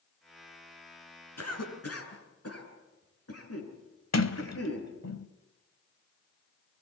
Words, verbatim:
(no speech)